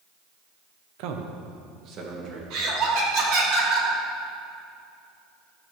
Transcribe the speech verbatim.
"Come," said Andre.